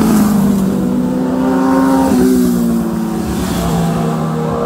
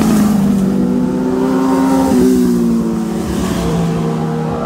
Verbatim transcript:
(no speech)